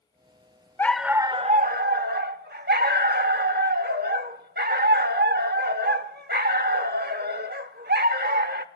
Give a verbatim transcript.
(no speech)